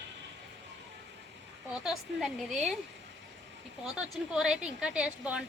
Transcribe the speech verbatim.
పూత వస్తుందండి. ఇది ఈ పూత వచ్చిన కూర అయితే ఇంకా టేస్ట్ బాగుంటుంది.